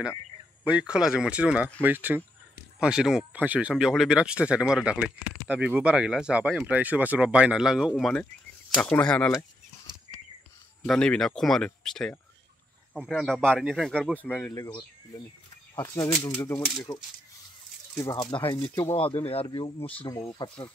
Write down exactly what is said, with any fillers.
बै खोलाजों मोनसे दंना बैथिं फांसे दङ फांसे बिफां बेयावहले बिराद फिथाइ थादोंमोन आरो दाख्लै दा बेबो बारा गैला जाबाय ओमफ्राय सोरबा सोरबा बायनानै लाङो अमानो जाख'नो हाया नालाय दा नैबेना खम आरो फिथाइया ओमफ्राय आं दा बारिनिफ्राय ओंखारबोफिनबाय नै लोगोफोर फाथिनाजों दुमजोबदोंमोन बेखौ जेबो हाबनो हायैनि थेवबाबो हाबदों नै आरो बेयाव मुस्रि दंबावो फाथिना